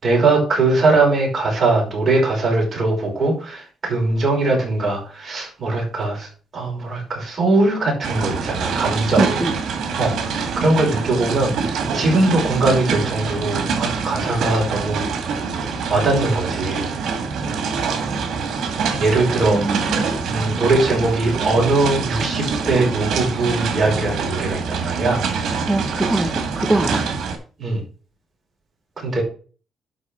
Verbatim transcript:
내가 그 사람의 가사, 노래 가사를 들어보고 그 음정이라든가 뭐랄까, 어, 뭐랄까, 소울 같은 거 있잖아, 감정. 어, 그런 걸 느껴보면 지금도 공감이 될 정도로 아, 가사가 너무 와닿는 거지. 예를 들어, 음, 노래 제목이 어느 육십 대 노부부 이야기라는 노래가 있단 말이야. 어, 그거 알아. 그거 알아. 음. 근데